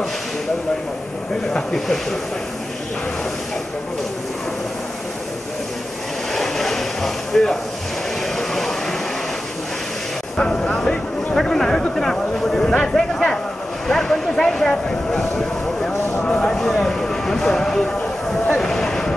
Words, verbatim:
Shekhar sir sir కొంచెం side sir